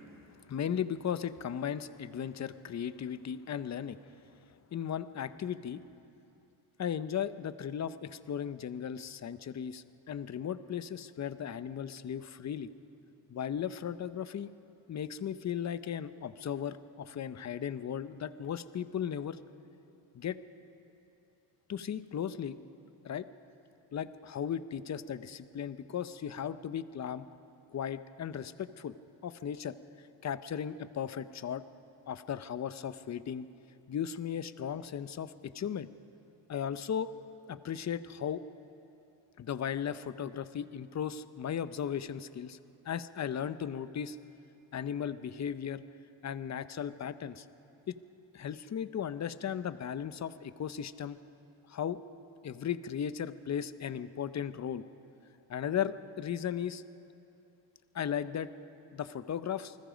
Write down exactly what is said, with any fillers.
mainly because it combines adventure, creativity, and learning in one activity. I enjoy the thrill of exploring jungles, sanctuaries, and remote places where the animals live freely. Wildlife photography makes me feel like an observer of an hidden world that most people never get to see closely, right? Like how it teaches the discipline because you have to be calm, quiet, and respectful of nature. Capturing a perfect shot after hours of waiting gives me a strong sense of achievement. I also appreciate how the wildlife photography improves my observation skills as I learn to notice animal behavior and natural patterns. It helps me to understand the balance of ecosystem, how every creature plays an important role. Another reason is I like that the photographs